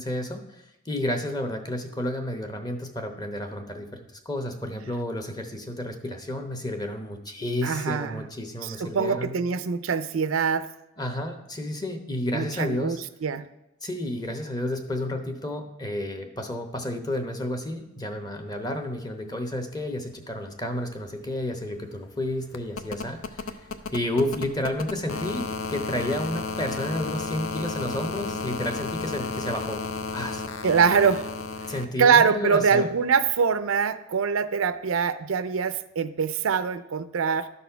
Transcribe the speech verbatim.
eso. Y gracias, la verdad que la psicóloga me dio herramientas para aprender a afrontar diferentes cosas. Por ejemplo, los ejercicios de respiración me sirvieron muchísimo, Ajá. muchísimo me Supongo que sirvieron. tenías mucha ansiedad, Ajá, sí, sí, sí. Y gracias mucha a Dios, angustia. sí, y gracias a Dios después de un ratito, eh, pasó pasadito del mes o algo así, ya me, ma- me hablaron y me dijeron de que, oye, ¿sabes qué? Ya se checaron las cámaras, que no sé qué, ya se vio que tú no fuiste y así, así. Y uff, literalmente sentí que traía una persona de unos cien kilos en los hombros, literal sentí que se, que se bajó. Ah, Claro, sentí una claro, pero de liberación. alguna forma con la terapia ya habías empezado a encontrar